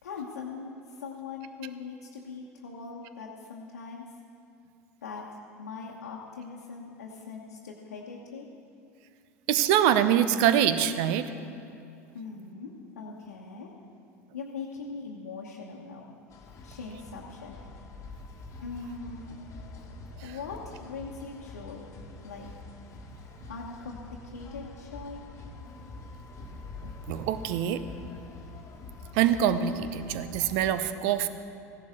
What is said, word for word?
Handsome, someone who needs to be told that sometimes that my optimism isn't stupidity. It's not, I mean, it's courage, right? Hmm. Okay. You're making me emotional now. Change subject. Mm, what brings you joy? Like uncomplicated joy? Okay, uncomplicated joy. The smell of coffee